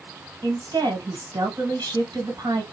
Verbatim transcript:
Instead, he stealthily shifted the pike